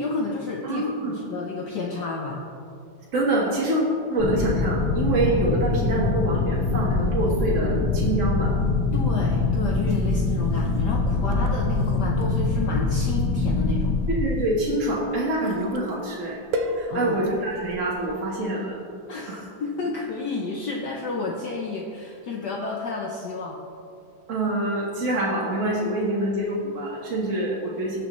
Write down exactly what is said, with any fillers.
有可能就是地域的那个偏差吧。等等，其实我能想象，因为有的它皮蛋都会往里面放那个剁碎的青椒嘛。对对，就有点类似这种感觉。然后苦瓜它的那个口感剁碎就是蛮清甜的那种。对对对，清爽，哎，那感觉会好吃哎。哎，我这个大馋鸭子我发现了。可以一试，但是我建议就是不要抱太大的希望。呃，其实还好，没关系，我已经能接受苦瓜了，甚至我觉得